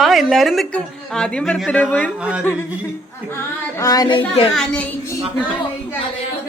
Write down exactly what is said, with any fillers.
ആ എല്ലാരും നിക്കും. ആദ്യം ബർത്ത്ഡേ പോയി ആനയിക്കാൻ